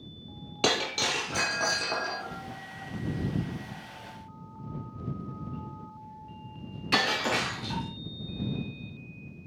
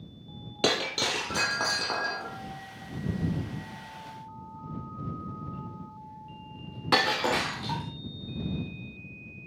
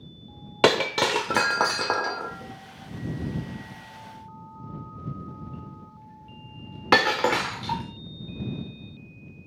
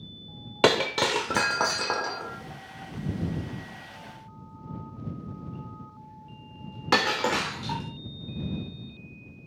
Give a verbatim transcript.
(no speech)